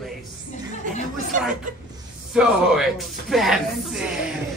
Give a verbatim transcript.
place, and it was like so expensive.